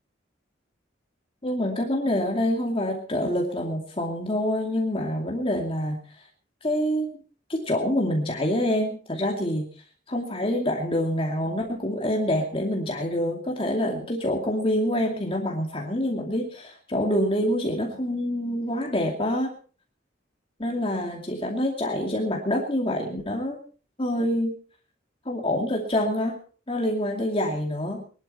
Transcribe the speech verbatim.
Nhưng mà cái vấn đề ở đây không phải trợ lực là một phần thôi, nhưng mà vấn đề là cái cái chỗ mà mình chạy á em, thật ra thì không phải đoạn đường nào nó cũng êm đẹp để mình chạy được. Có thể là cái chỗ công viên của em thì nó bằng phẳng, nhưng mà cái chỗ đường đi của chị nó không quá đẹp á, nên là chị cảm thấy chạy trên mặt đất như vậy nó hơi không ổn cho chân á, nó liên quan tới giày nữa.